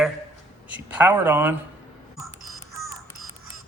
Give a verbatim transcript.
She powered on.